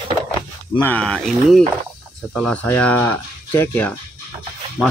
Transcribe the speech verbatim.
Nah ini setelah saya cek ya,